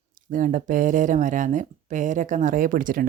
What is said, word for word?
ഇത് കണ്ട പേരേര മരാന്ന് പേരൊക്കെ നിറയെ പിടിച്ചിട്ടുണ്ട്.